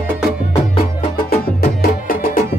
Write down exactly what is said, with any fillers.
(no speech)